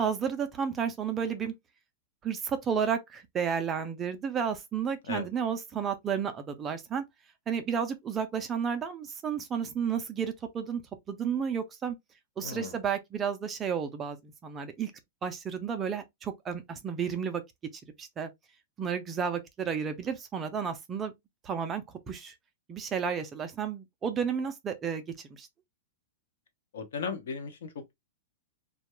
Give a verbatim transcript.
Bazıları da tam tersi onu böyle bir fırsat olarak değerlendirdi ve aslında Evet. kendini o sanatlarına adadılar. Sen, hani, birazcık uzaklaşanlardan mısın? Sonrasında nasıl geri topladın, topladın mı? Yoksa o Hıı. süreçte belki biraz da şey oldu bazı insanlarda, ilk başlarında böyle çok, emm, aslında verimli vakit geçirip, işte, bunlara güzel vakitler ayırabilip sonradan aslında tamamen kopuş gibi şeyler yaşadılar. Sen o dönemi nasıl de eee, geçirmiştin? O dönem benim için çok